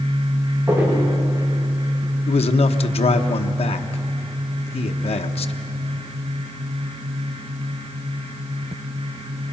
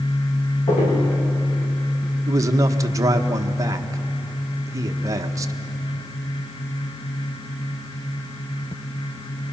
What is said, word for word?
It was enough to drive one back. He advanced.